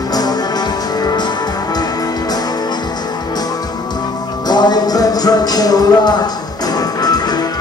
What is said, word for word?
Morning, Dracula.